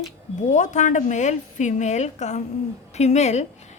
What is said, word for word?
both and male female female